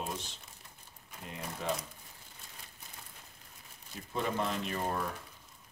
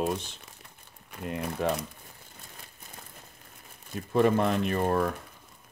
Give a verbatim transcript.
those, and um, you put them on your